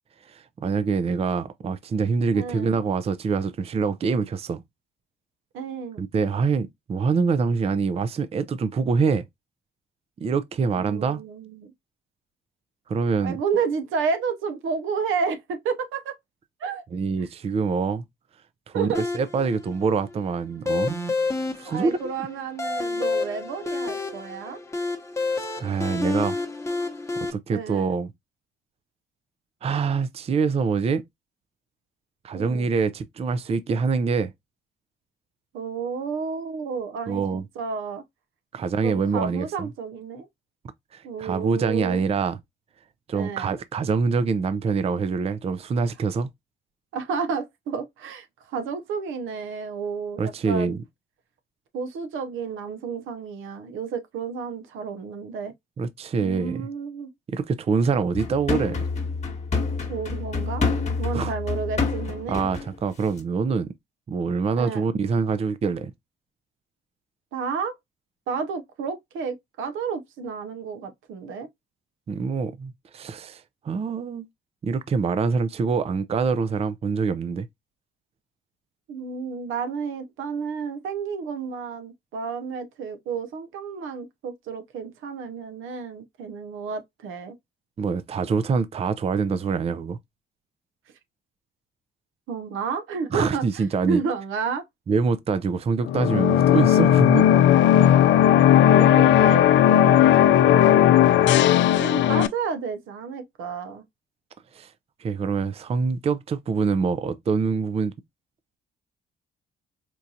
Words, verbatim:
만약에 내가 막 진짜 힘들게 응, 퇴근하고 와서 집에 와서 좀 쉬려고 게임을 켰어. 응, 근데 아예 뭐 하는 거야 당신 아니 왔으면 애도 좀 보고 해. 이렇게 말한다? 음. 아이, 그러면 근데 진짜 애도 좀 보고 해. 이 지금 어 돈을 쎄 빠지게 돈 벌어 왔더만 어 무슨 아이, 소리야? 그러면은 너 외벌이 할 거야? 아 내가 어떻게 응, 또 아 집에서 뭐지 응. 가정일에 집중할 수 있게 하는 게 오, 아니, 또 진짜, 가장의 너 면목 아니겠어? 가부장적이네. 가부장이 오, 아니라 좀 가, 응, 가정적인 남편이라고 해줄래? 좀 순화시켜서? 알았어. 가정적이네. 오, 그렇지. 약간 보수적인 남성상이야. 요새 그런 사람 잘 없는데. 그렇지. 음, 이렇게 좋은 사람 어디 있다고 그래? 좋은 건가? 그건 잘 모르겠지만은. 아, 잠깐. 그럼 너는 뭐 얼마나 응. 좋은 이상을 가지고 있길래? 나? 나도 그렇게 까다롭진 않은 것 같은데. 음, 뭐, 아, 이렇게 말하는 사람 치고 안 까다로운 사람 본 적이 없는데. 음, 나는 일단은 생긴 것만 마음에 들고 성격만 그럭저럭 괜찮으면은 되는 것 같아. 뭐, 다 좋다, 다 좋아야 된다는 소리 아니야, 그거? 그런가? 아니, 진짜, 아니, 그런가? 외모 따지고 성격 따지면 뭐 또 있어, 그러면? 좀 따져야 되지 않을까? 오케이, 그러면 성격적 부분은 뭐 어떤 부분,